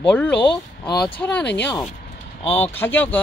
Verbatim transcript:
뭘로? 어, 철화는요 어, 가격은